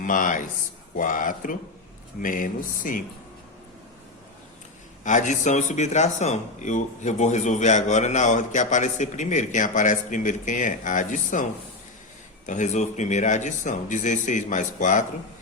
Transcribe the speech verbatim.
mais quatro menos cinco. Adição e subtração. Eu, eu vou resolver agora na ordem que aparecer primeiro. Quem aparece primeiro quem é? A adição. Então, resolvo primeiro a adição. dezesseis mais quatro